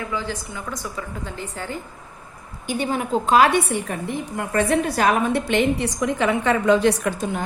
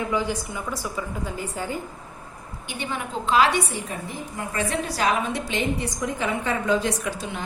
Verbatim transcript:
Blouse వేసుకున్నా కూడా super ఉంటుందండి ఈ శారీ. ఇది మనకు ఖాదీ సిల్క్ అండి. మన ప్రజెంట్ చాలా మంది ప్లెయిన్ తీసుకొని కలంకారీ బ్లౌజెస్ కడుతున్నారు.